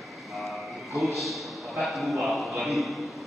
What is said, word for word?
terus apa dua dua ini